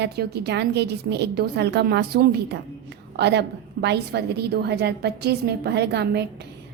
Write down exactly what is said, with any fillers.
यात्रियों की जान गई, जिसमें एक दो साल का मासूम भी था। और अब बाईस फरवरी दो हज़ार पच्चीस में पहलगाम में